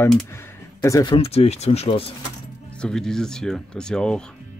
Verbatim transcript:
Beim S R fünfzig Zündschloss, so wie dieses hier, das ist ja auch